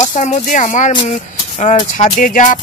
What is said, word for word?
রাস্তার মধ্যে আমার ছাদে যা